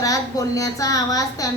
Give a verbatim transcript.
जोरात बोलण्याचा आवाज त्यांना